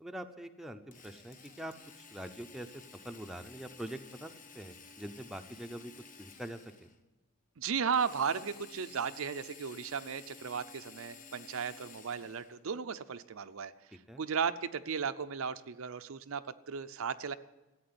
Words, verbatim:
तो मेरा आपसे एक अंतिम प्रश्न है कि क्या आप कुछ राज्यों के ऐसे सफल उदाहरण या प्रोजेक्ट बता सकते हैं, जिनसे बाकी जगह भी कुछ सीखा जा सके? जी हाँ, भारत के कुछ राज्य हैं जैसे कि ओडिशा में चक्रवात के समय पंचायत और मोबाइल अलर्ट दोनों का सफल इस्तेमाल हुआ है। ठीक है। गुजरात के तटीय इलाकों में लाउड स्पीकर और सूचना पत्र साथ चलाए